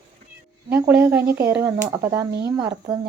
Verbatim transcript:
പിന്നെ കുളിയൊക്കെ കഴിഞ്ഞ് കയറി വന്നു. അപ്പോൾ അതാ മീൻ വറുത്തതും